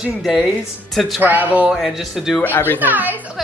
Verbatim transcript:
days to travel and just to do and everything. You guys, okay.